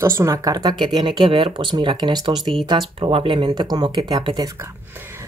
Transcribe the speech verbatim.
Esto es una carta que tiene que ver, pues mira, que en estos días probablemente como que te apetezca.